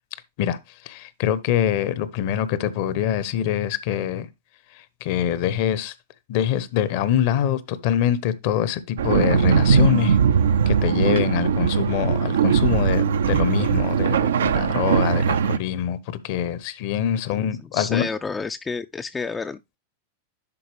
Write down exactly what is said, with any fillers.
Mira, creo que lo primero que te podría decir es que, que dejes, dejes de a un lado totalmente todo ese tipo de relaciones que te lleven al consumo, al consumo de, de lo mismo, de, de la droga, del alcoholismo, porque si bien son No algunos, sé, bro, es que, es que, a ver,